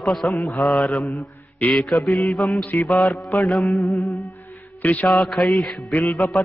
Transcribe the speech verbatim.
उपसंहारम् एकबिल्वं शिवार्पणम् त्रिशाखैः बिल्वपत्रैः